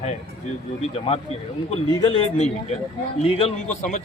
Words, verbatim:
है जो जो भी जमात की है उनको लीगल एज नहीं है क्या? लीगल उनको समझ